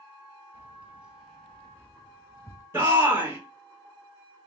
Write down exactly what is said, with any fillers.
Die!